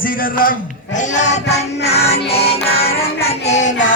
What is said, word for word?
Sigaram.